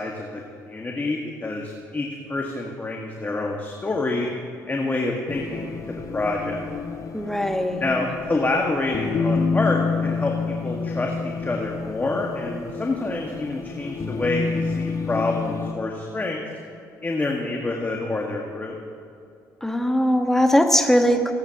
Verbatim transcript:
sides of the community because each person brings their own story and way of thinking to the project. Right. Now, collaborating on art can help people trust each other more and sometimes even change the way they see problems or strengths in their neighborhood or their group. Oh, wow, that's really